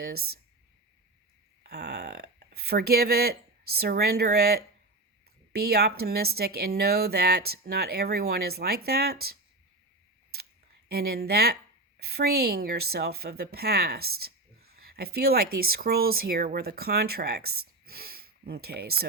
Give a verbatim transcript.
is uh, forgive it, surrender it, be optimistic, and know that not everyone is like that. And in that, freeing yourself of the past. I feel like these scrolls here were the contracts. Okay, so